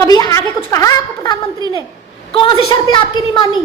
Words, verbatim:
कभी आगे कुछ कहा आपको प्रधानमंत्री ने? कौन सी शर्तें आपकी नहीं मानी?